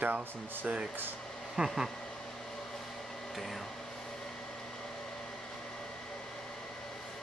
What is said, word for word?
thousand six. Damn.